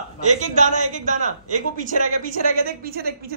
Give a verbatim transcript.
एक एक दाना एक एक दाना एक वो पीछे रह गया पीछे रह गया देख पीछे देख पीछे